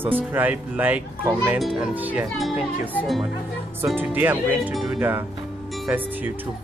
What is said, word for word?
subscribe, like, comment and share. Thank you so much. So today I'm going to do the first YouTube